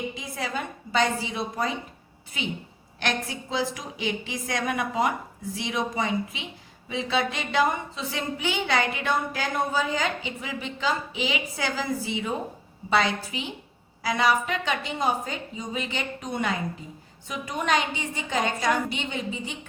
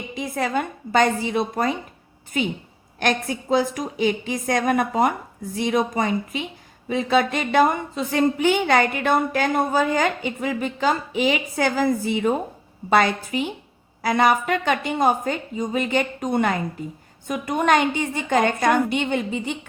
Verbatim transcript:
eighty-seven by zero point three. X equals to eighty-seven upon zero point three. We'll cut it down. So simply write it down ten over here. It will become eight hundred seventy by three. And after cutting off it, you will get two hundred ninety. So two hundred ninety is the correct answer. D will be the